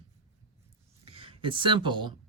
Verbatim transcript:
It's simple,